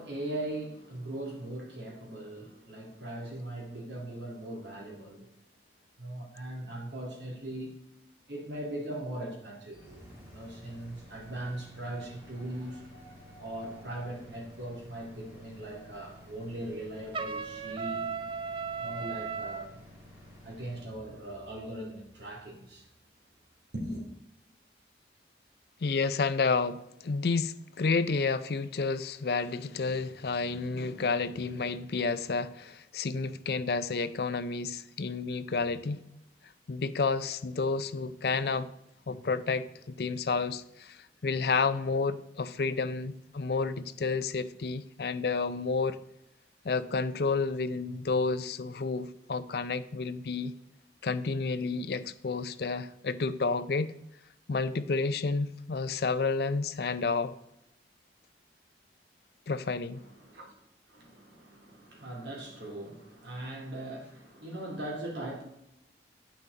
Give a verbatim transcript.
A I grows more capable, like privacy might become even more valuable, you know, and unfortunately, it may become more expensive, you know, since advanced privacy tools or private networks might becoming like a only reliable shield, you know, like uh, against our uh, algorithmic trackings. Yes, and uh, these create a futures where digital uh, inequality might be as uh, significant as the economy's inequality because those who can uh, protect themselves will have more uh, freedom, more digital safety, and uh, more uh, control. Will those who uh, connect will be continually exposed uh, to target multiplication, uh, surveillance, and uh, profiling. Uh, that's true, and uh, you know that's the type